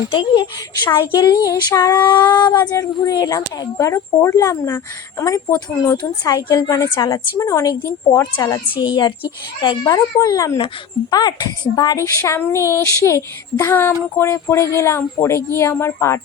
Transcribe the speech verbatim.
আনতে গিয়ে সাইকেল নিয়ে সারা বাজার ঘুরে এলাম, একবারও পড়লাম না। মানে প্রথম নতুন সাইকেল মানে চালাচ্ছি, মানে অনেক দিন পর চালাচ্ছি এই আর কি, একবারও পড়লাম না। বাট বাড়ির সামনে এসে ধাম করে পড়ে গেলাম, পড়ে গিয়ে আমার পা